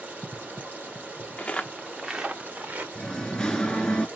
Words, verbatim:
(no speech)